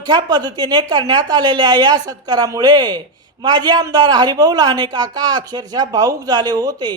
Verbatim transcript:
अनोख्या पद्धतीने करण्यात आलेल्या या सत्कारामुळे माजी आमदार हरिभाऊ लहाने काका अक्षरशः भावुक झाले होते।